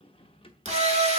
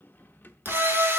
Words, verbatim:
(no speech)